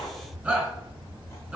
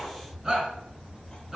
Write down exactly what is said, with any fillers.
(no speech)